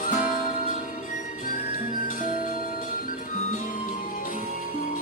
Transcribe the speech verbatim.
(no speech)